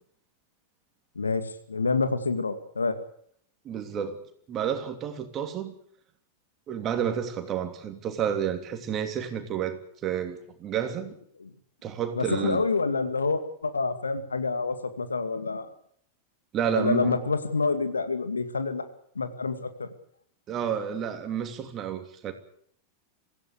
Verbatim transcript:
ماشي، من مية ل مية وخمسين جرام، تمام. بالظبط. بعدها تحطها في الطاسة بعد ما تسخن طبعا. الطاسة يعني تحس إن هي سخنت وبقت آه، جاهزة. تحط بسخن ال... قوي ولا اللي هو فاهم حاجه وسط مثلا، ولا لا لا ولا لما م- تبقى سخنه قوي بيبدا بيبقى- بيخلي اللحمه تقرمش اكتر؟ اه لا مش سخنة أوي.